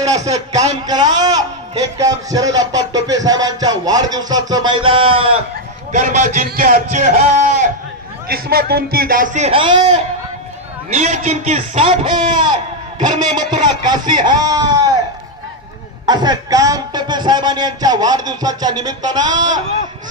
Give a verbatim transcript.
असं काम करा, हे काम शरद अप्पा टोपे साहेबांच्या वाढदिवसाचं मैदान कर्मा जिनके अच्छे है, किस्मत उनकी दासी है, नियत जिनकी साफ है, घर में मथुरा काशी है, असं काम टोपे साहेबांनी यांच्या वाढदिवसाच्या निमित्तानं